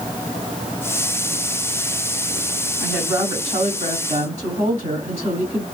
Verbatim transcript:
I had Robert telegraph them to hold her until we could